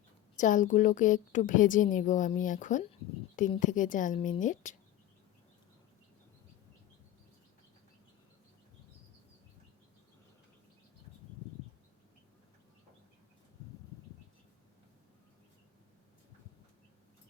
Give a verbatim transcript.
চালগুলোকে একটু ভেজে নিব আমি এখন তিন থেকে চার মিনিট।